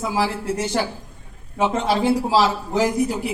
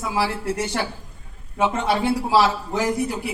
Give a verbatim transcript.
सम्मानित निदेशक डॉक्टर अरविंद कुमार गोयल जी जो कि